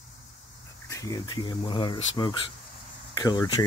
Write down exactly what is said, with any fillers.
T N T M one hundred smokes color change.